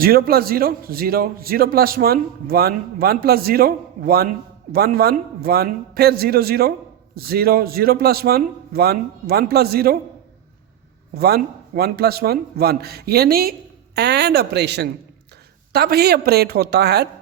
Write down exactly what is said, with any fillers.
zero plus zero, zero, zero plus one, one, one plus zero, one, one, one, one, फिर zero, zero, zero, zero plus one, one, one plus zero, one, one plus one, one, यानी and operation तब ही operate होता है